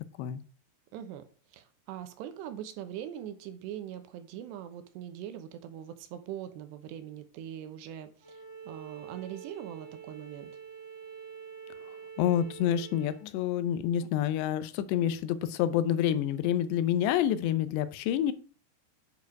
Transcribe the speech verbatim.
Такое. Мгм. А сколько обычно времени тебе необходимо вот в неделю вот этого вот свободного времени? Ты уже, а, анализировала такой момент? А, ты знаешь, нет, э, н не знаю я. Что ты имеешь в виду под свободным временем? Время для меня или время для общения?